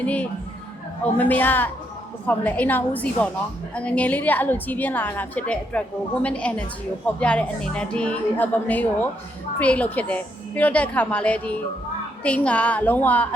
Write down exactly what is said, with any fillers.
นี่โอ้ไม่ไม่อะความเลยไอ้น้าอู้ซีก่อนเนาะเงี้ยเลยเดี๋ยวอารมณ์ชีวิตลานะဖြစ်တဲ့အတွက်ကို women energy ကိုပေါ်ပြတဲ့အနေနဲ့ဒီ album လေးကို create လုပ်ဖြစ်တယ်ပြီးတော့တဲ့အခါမှာလည်းဒီ team ကလုံးဝ